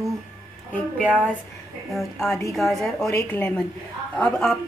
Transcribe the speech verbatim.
एक प्याज, आधी गाजर और एक लेमन। अब आप